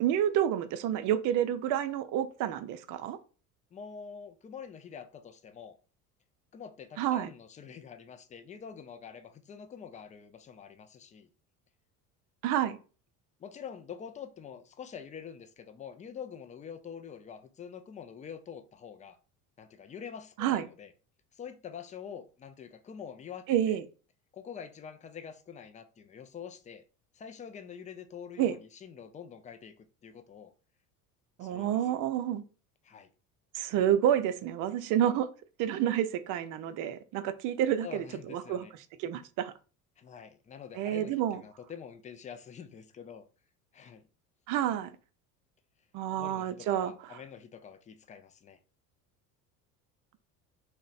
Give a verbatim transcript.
入道雲ってそんな避けれるぐらいの大きさなんですか？もう曇りの日であったとしても、雲ってたくさはい。んの種類がありまして、入道雲があれば普通の雲がある場所もありますし、はい。もちろんどこを通っても少しは揺れるんですけども、入道雲の上を通るよりは普通の雲の上を通った方が、なんていうか揺れは少なはい。いので、そういった場所をなんていうか雲を見分けて、ええええ。ここが一番風が少ないなっていうのを予想して、最小限の揺れで通るように進路をどんどん変えていくっていうことをあするんですよ。あ、はい。すごいですね。私の知らない世界なので、なんか聞いてるだけでちょっそうなんとワクワクですよね。してきました。はい。なので晴れええ、の日っていうのでもはとても運転しやすいんですけど、はい。はい。曇りのああ、じゃ日とかは、雨あ、の日とかは気遣いますね。